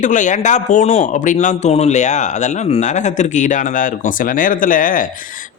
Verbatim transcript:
வீட்டுக்குள்ளே ஏண்டா போகணும் அப்படின்லாம் தோணும் இல்லையா? அதெல்லாம் நரகத்திற்கு ஈடானதாக இருக்கும். சில நேரத்தில்